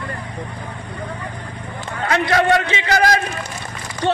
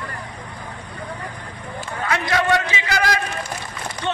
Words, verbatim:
आमचं वर्गीकरण